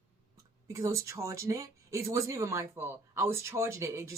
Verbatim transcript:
because I was charging it. It wasn't even my fault. I was charging it. It just